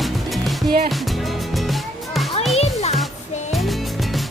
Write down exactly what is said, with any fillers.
Yeah.